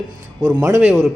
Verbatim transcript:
ஒரு மனுவை ஒரு